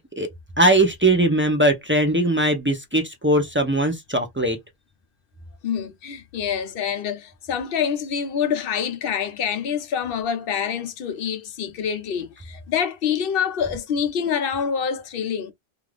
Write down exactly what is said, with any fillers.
I still remember trading my biscuits for someone's chocolate. Hmm. Yes, and sometimes we would hide ki- candies from our parents to eat secretly. That feeling of sneaking around was thrilling.